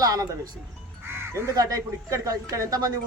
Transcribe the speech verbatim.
ఆనందం వేసింది. ఎందుకంటే ఇప్పుడు ఇక్కడ ఇక్కడ ఎంతమంది